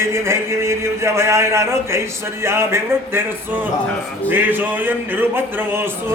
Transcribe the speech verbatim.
ఐశ్వర్యాభివృద్ధిరస్సు దేశోయం నిరుపద్రవోస్తు